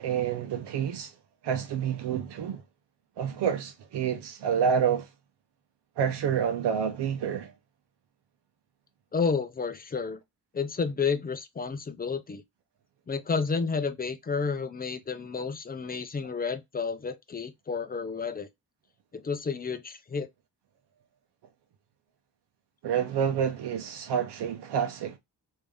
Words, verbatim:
and the taste has to be good too. Of course, it's a lot of pressure on the baker. Oh, for sure. It's a big responsibility. My cousin had a baker who made the most amazing red velvet cake for her wedding. It was a huge hit. Red velvet is such a classic.